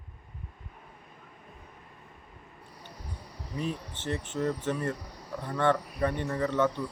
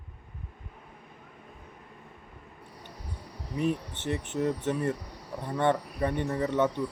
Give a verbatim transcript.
मी शेख शोएब जमीर, राहणार गांधीनगर, लातूर